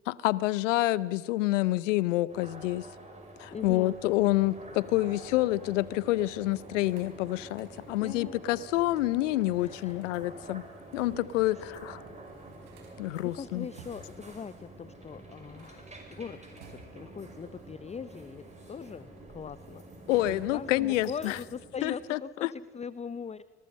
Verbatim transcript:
А обожаю безумно музей МОКа здесь. Мгм. Вот он такой веселый, туда приходишь, и настроение повышается. А музей Пикассо мне не очень нравится. Он такой Ну, как вы грустный. еще забываете о том, что а, город все-таки находится на побережье, и это тоже классно. Ой, Не ну каждому конечно. городу достается кусочек своего моря.